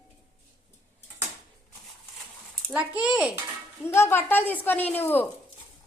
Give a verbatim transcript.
lucky ఇంకో బట్టలు తీసుకొని నువ్వు